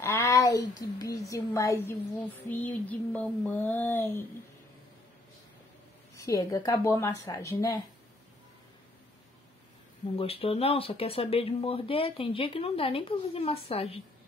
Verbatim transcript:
Ai, que bicho mais fofinho de mamãe. Chega, acabou a massagem, né? Não gostou não? Só quer saber de morder? Tem dia que não dá nem pra fazer massagem.